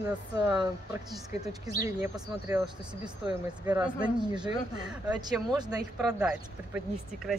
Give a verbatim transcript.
С практической точки зрения я посмотрела, что себестоимость гораздо uh-huh. ниже, uh-huh. чем можно их продать, преподнести красиво.